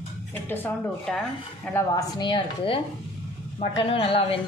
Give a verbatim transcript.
எட்டு சவுண்டு விட்டேன். நல்லா வாசனையாக இருக்குது. மட்டனும் நல்லா வெந்து